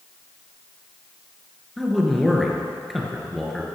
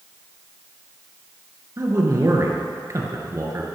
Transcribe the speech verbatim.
I wouldn't worry, comforted Walter.